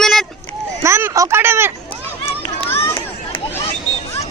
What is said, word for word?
minute ma'am ఒకటే minute